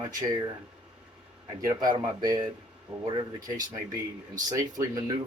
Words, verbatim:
my chair, I get up out of my bed, or whatever the case may be, and safely maneuver